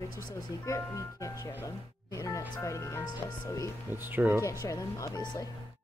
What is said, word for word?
It's are so secret, we can't share them. The internet's fighting against us, so we, it's true. we can't share them, obviously.